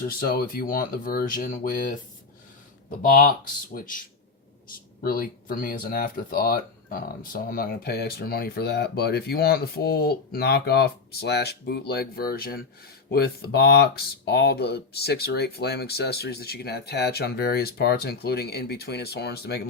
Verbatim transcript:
or so if you want the version with the box, which really for me is an afterthought, um, so I'm not going to pay extra money for that. But if you want the full knockoff slash bootleg version with the box, all the six or eight flame accessories that you can attach on various parts, including in between his horns to make them